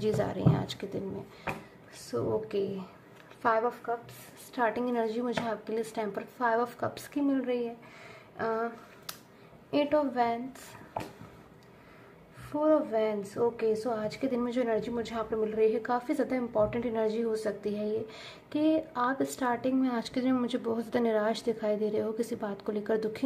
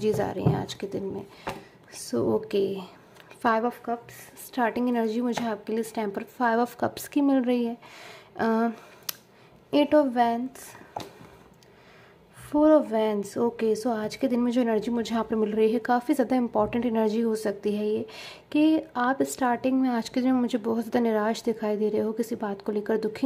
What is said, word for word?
Energies आ रही हैं आज के दिन में। So okay, five of cups starting energy मुझे आपके लिए इस टाइम पर फाइव ऑफ कप्स की मिल रही है। Eight of wands, four of wands. Okay, सो आज के दिन में जो एनर्जी मुझे यहाँ पर मिल रही है काफ़ी ज़्यादा इंपॉर्टेंट एनर्जी हो सकती है ये, कि आप स्टार्टिंग में आज के दिन मुझे बहुत ज़्यादा निराश दिखाई दे रहे हो, किसी बात को लेकर दुखी